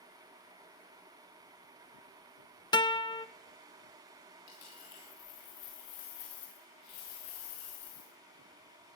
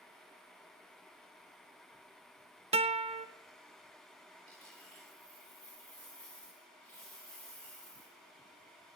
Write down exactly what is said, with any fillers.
(no speech)